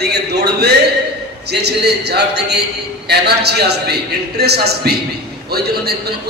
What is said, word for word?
দিকে দৌড়বে, যে ছেলে যার দিকে এনার্জি আসবে, ইন্টারেস্ট আসবে, ওই জন্য দেখবেন